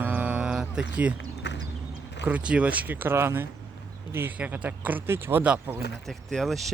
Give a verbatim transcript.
А, такі крутілочки, крани. Їх як так крутить, вода повинна текти, але ще